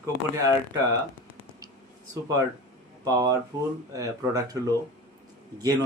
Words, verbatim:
company আরেকটা super powerful product হলো গেনো